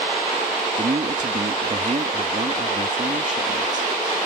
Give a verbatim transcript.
believing it to be the hand of one of their former shipmates.